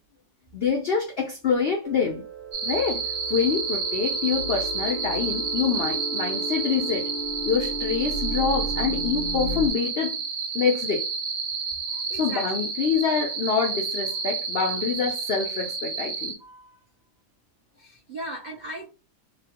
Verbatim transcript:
They just exploit them, right? When you protect your personal time, your mind mindset reset, your stress drops, and you perform better next day. So Exactly. boundaries are not disrespect, boundaries are self respect, I think. Yeah, and I